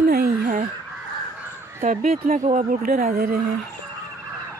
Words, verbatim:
नहीं है, तब भी इतना कौवा बुक डरा दे रहे हैं।